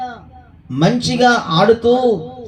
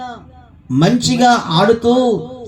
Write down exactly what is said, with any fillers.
మంచిగా ఆడుతూ